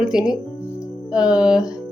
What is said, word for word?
ಹೇಳ್ತೀನಿ.